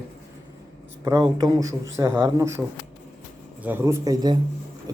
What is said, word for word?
Справа в тому, що все гарно, що загрузка йде